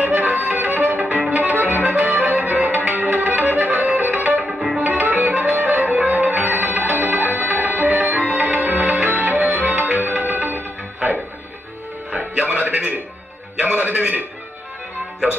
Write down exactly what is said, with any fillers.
山名でビビり山名でビビり